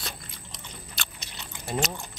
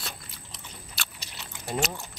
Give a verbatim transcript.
ano